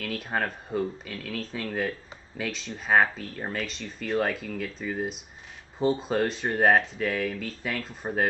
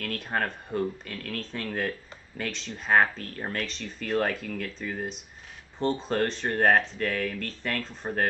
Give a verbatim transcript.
any kind of hope and anything that makes you happy or makes you feel like you can get through this, pull closer to that today and be thankful for those